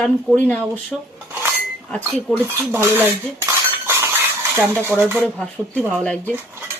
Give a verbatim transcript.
চান করি না অবশ্য, আজকে করেছি, ভালো লাগছে। চানটা করার পরে সত্যি ভালো লাগছে।